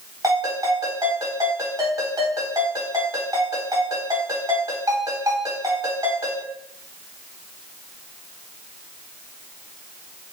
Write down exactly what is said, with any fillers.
(no speech)